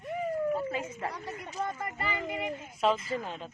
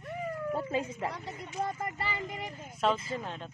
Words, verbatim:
What place is that? South Sinai.